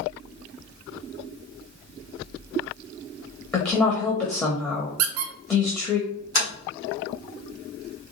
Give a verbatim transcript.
I cannot help it somehow. These trees...